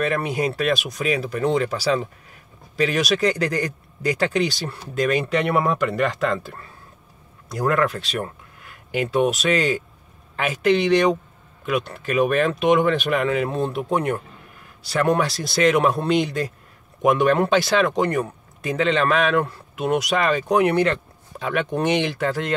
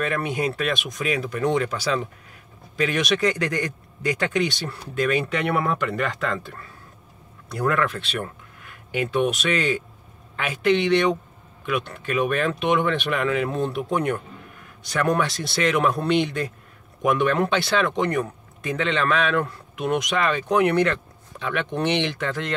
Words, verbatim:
ver a mi gente ya sufriendo, penuria, pasando. Pero yo sé que desde de esta crisis de veinte años vamos a aprender bastante. Y es una reflexión. Entonces, a este video, que lo, que lo vean todos los venezolanos en el mundo, coño, seamos más sinceros, más humildes. Cuando veamos un paisano, coño, tiéndale la mano, tú no sabes, coño, mira, habla con él, trata de llegar